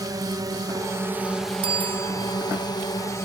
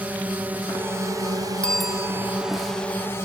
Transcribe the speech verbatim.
(no speech)